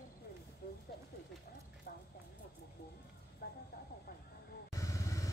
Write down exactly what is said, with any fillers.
Hướng dẫn sử dụng app báo cháy một một bốn và theo dõi tài khoản Zalo.